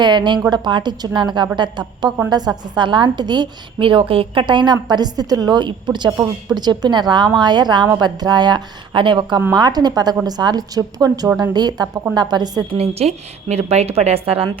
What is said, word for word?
నేను కూడా పాటించున్నాను కాబట్టి అది తప్పకుండా సక్సెస్. అలాంటిది మీరు ఒక ఎక్కటైన పరిస్థితుల్లో ఇప్పుడు చెప్ప ఇప్పుడు చెప్పిన రామాయ రామభద్రాయ అనే ఒక మాటని పదకొండు సార్లు చెప్పుకొని చూడండి, తప్పకుండా ఆ పరిస్థితి నుంచి మీరు బయటపడేస్తారు. అంత